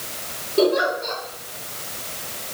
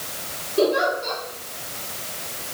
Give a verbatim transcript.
(no speech)